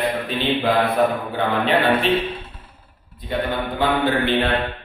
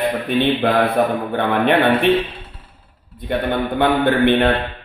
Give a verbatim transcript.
Seperti ini bahasa pemrogramannya. Nanti jika teman-teman berminat